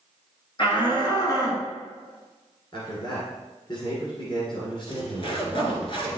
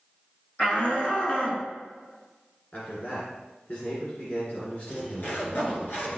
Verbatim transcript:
Ah! After that, his neighbors began to understand him better.